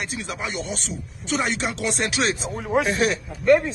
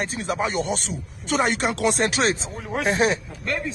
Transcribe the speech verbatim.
It's about your hustle so that you can concentrate. Uh-huh. Baby.